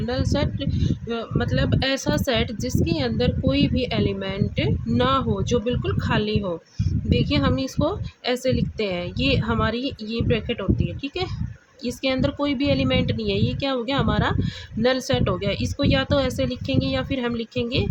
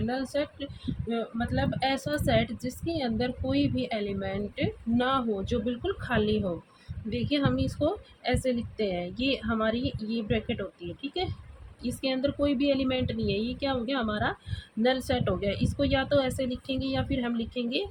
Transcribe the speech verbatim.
Candle set मतलब ऐसा set जिसके अंदर कोई भी एलिमेंट ना हो, जो बिल्कुल खाली हो। देखिए हम इसको ऐसे लिखते हैं, ये हमारी ये ब्रैकेट होती है, ठीक है, इसके अंदर कोई भी एलिमेंट नहीं है, ये क्या हो गया हमारा नल सेट हो गया। इसको या तो ऐसे लिखेंगे या फिर हम लिखेंगे